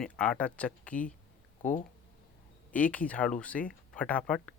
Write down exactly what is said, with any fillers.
आटा चक्की को एक ही झाड़ू से फटाफट